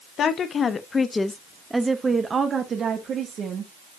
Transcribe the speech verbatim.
Doctor Cabot preaches as if we had all got to die pretty soon,